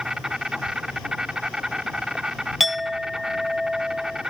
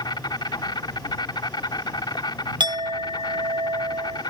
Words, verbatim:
(no speech)